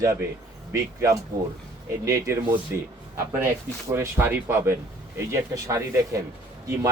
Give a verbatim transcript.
যাবে বিক্রমপুর নেটের মধ্যে আপনারা এক পিস করে শাড়ি পাবেন। এই যে একটা শাড়ি দেখেন কি